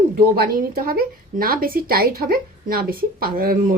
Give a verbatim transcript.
do বানিয়ে নিতে হবে, না বেশি টাইট হবে না বেশি